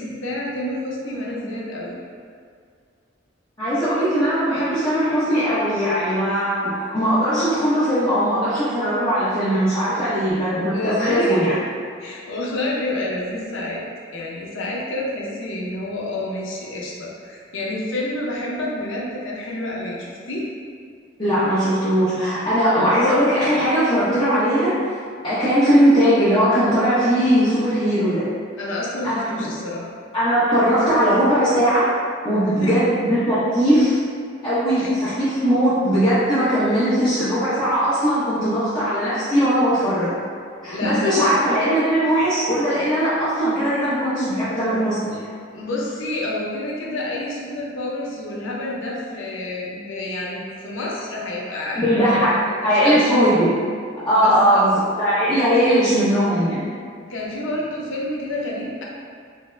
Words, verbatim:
ده تامر حسني وانا زهقت قوي. عايزه اقول لك ان انا ما بحبش تامر حسني قوي، يعني ما ما اقدرش ادخل له فيلم او ما اقدرش اتفرج له على فيلم، مش عارفه ليه، ب- والله بستسخفه يعني. والله بيبقى لذيذ ساعات، يعني ساعات كده تحسي ان هو اه ماشي قشطة. يعني فيلم بحبك بجد كان حلو قوي، شفتيه؟ لا ما شفتهوش. انا عايزه اقول لك اخر حاجه اتفرجت له عليها آه، كان فيلم تاج اللي هو كان طالع فيه سوبر هيرو ده. انا اصلا ما انا شفتوش الصراحة. انا اتفرجت على ربع ساعه وبجد سخيف قوي، سخيف موت بجد، ما كملتش الربع ساعه اصلا، كنت ضاغطه على نفسي وانا بتفرج. لا بس مش بجد. عارفه لان الفيلم وحش ولا لان انا اصلا كده كده ما كنتش بحب تامر حسني يعني. بصي هو كده كده اي سوبر باورز والهبل ده في ب- يعني في مصر هيبقى بيضحك، هيقلش بيفرفش. كوميدي. بس اه اه، بس بالظبط، هي- اللي هيقلش منهم يعني. كان في برضه فيلم كده غريب